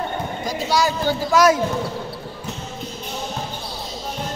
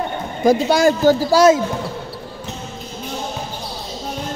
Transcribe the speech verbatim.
twenty-five, twenty-five.